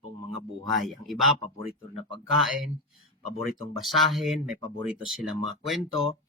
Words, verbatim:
pong mga buhay. Ang iba, paborito na pagkain, paboritong basahin, may paborito silang mga kwento.